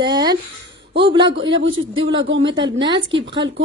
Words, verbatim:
وبلا الا بغيتو ديو لا غوميط البنات كيبقى لكم